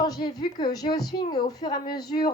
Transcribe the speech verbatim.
J'ai vu que Geoswing, au fur et à mesure